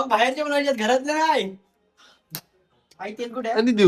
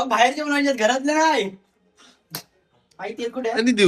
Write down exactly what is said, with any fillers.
बाहेरचे बनवायच्यात, घरातले नाही. आई तेल कुठे?